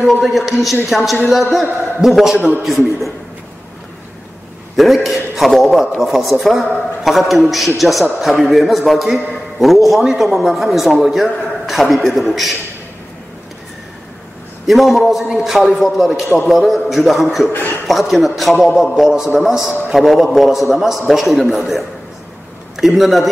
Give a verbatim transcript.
yo'ldagi qiyinchilik, kamchiliklarni bu boshidan o'tkazmaydi. Demak, tabobat va falsafa faqatgina u kishi jasad tabibi emas, balki ruhoniy tomondan ham insonlarga tabib edi bu kishi. Imom Roziyning ta'lifotlari, kitoblari juda ham ko'p. Faqatgina tabobat borasida emas, tabobat borasida emas, boshqa ilmlarda ham. Ibn Nadim